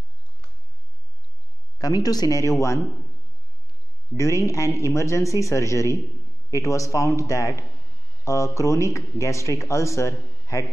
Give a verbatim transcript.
Coming to scenario one, during an emergency surgery, it was found that a chronic gastric ulcer had